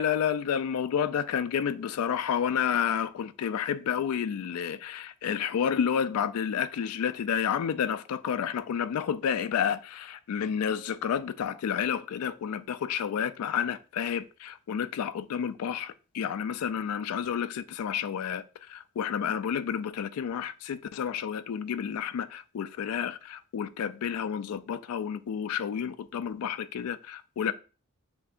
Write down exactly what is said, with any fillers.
لا لا، ده الموضوع ده كان جامد بصراحة، وانا كنت بحب قوي ال- الحوار اللي هو بعد الاكل الجيلاتي ده. يا عم ده انا افتكر احنا كنا بناخد بقى ايه بقى من الذكريات بتاعت العيلة وكده، كنا بناخد شوايات معانا فاهم، ونطلع قدام البحر. يعني مثلا انا مش عايز اقول لك ست سبع شوايات، واحنا بقى انا بقول لك بنبقى ثلاثين واحد، ست سبع شوايات، ونجيب اللحمة والفراخ ونتبلها ونظبطها ونبقوا شاويين قدام البحر كده.